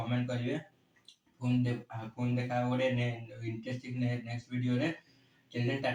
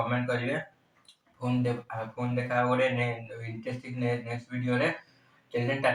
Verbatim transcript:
Comment करिए phone दे phone देखा गोटे इंटरेस्टिंग नेक्स्ट वीडियो रे।